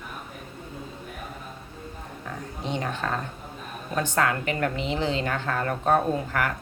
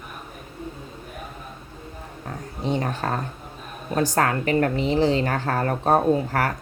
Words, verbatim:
นี่นะคะมวลสารเป็นแบบนี้เลยนะคะแล้วก็องค์พระ